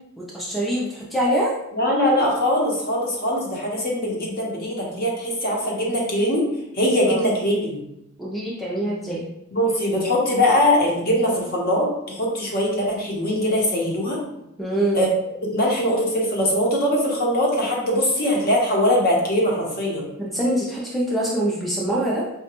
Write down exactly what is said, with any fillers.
وتقشريه وتحطيه عليها؟ لا لا لا خالص خالص خالص، ده حاجه سيمبل جدا، بتيجي تاكليها تحسي عارفه الجبنه الكريمي، هي اه، جبنه كريمي. قولي لي بتعمليها ازاي. بصي بتحطي بقى الجبنه في الخلاط، تحطي شويه لبن حلوين كده يسيلوها، امم. آه، نقطة ملح نقطه فلفل اسمر، تضربي في الخلاط لحد بصي هتلاقيها اتحولت بقت كريمه حرفيا. بس ثانية، انت بتحطي فلفل اسمر مش بيسمعها ده؟